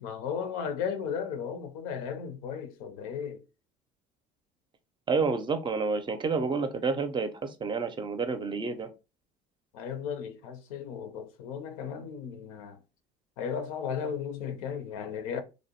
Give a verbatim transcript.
ما هو ما جاي مدرب، هو المفروض هيلعبهم كويس ولا ايه؟ ايوه بالظبط، ما انا عشان كده بقول لك الريال هيبدأ يتحسن يعني عشان المدرب اللي جه ده. هيفضل يتحسن، وبرشلونة كمان هيبقى صعب عليهم الموسم الجاي يعني.